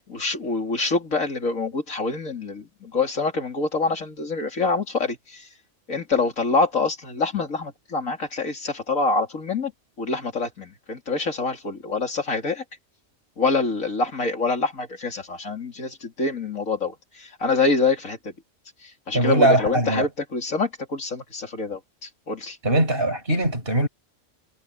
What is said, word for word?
والش- والشوك بقى اللي بيبقى موجود حوالين ال- جوه السمكه من جوه طبعا، عشان لازم يبقى فيها عمود فقري. انت لو طلعت اصلا اللحمه، اللحمه تطلع معاك هتلاقي السفه طالعه على طول منك واللحمه طلعت منك، فانت باشا صباح الفل، ولا السفه هيضايقك ولا اللحمه ولا اللحمه هيبقى فيها سفه، عشان في ناس بتتضايق من الموضوع دوت. انا زي زيك في الحته دي، عشان طب كده اقول لي بقول على لك لو انت حاجه حابب بقى. تاكل السمك تاكل السمك السفرية دوت. قول لي. طب انت احكي لي انت بتعمله